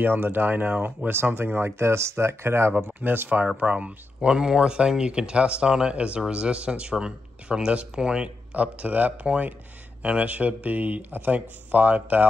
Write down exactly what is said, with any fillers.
on the dyno with something like this that could have a misfire problems. One more thing you can test on it is the resistance from from this point up to that point, and it should be, I think, five thousand.